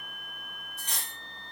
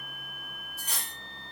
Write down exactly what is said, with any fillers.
(no speech)